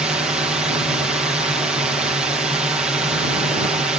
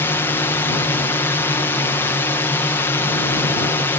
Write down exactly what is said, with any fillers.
(no speech)